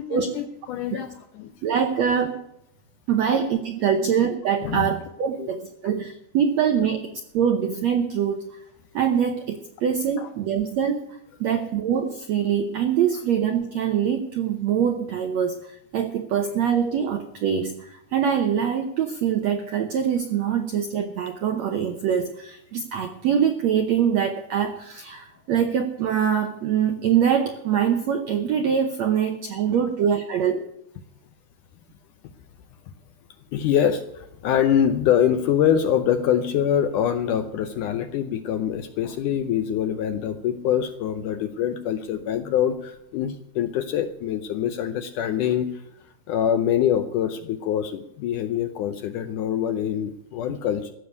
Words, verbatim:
Like uh, while in the culture that are more flexible, people may explore different routes and that expressing themselves that more freely, and this freedom can lead to more diverse like the personality or traits. And I like to feel that culture is not just a background or influence; it's actively creating that uh, like a uh, mm, in that mindful every day from a childhood to a adult. Yes, and the influence of the culture on the personality become especially visible when the peoples from the different culture background in- intersect. Means a misunderstanding uh, many occurs because behavior considered normal in one culture